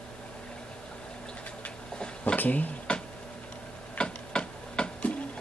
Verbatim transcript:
Okay?